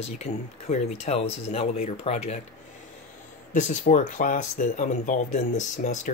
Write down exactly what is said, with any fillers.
As you can clearly tell, this is an elevator project. This is for a class that I'm involved in this semester.